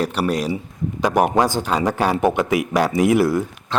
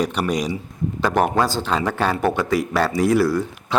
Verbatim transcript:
เขมรแต่บอกว่าสถานการณ์ปกติแบบนี้หรือ